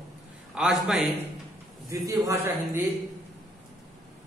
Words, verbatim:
आज मैं द्वितीय भाषा हिंदी